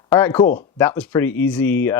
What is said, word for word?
All right, cool. That was pretty easy.